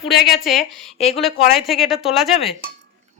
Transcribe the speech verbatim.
পুড়ে গেছে, এগুলো কড়াই থেকে এটা তোলা যাবে?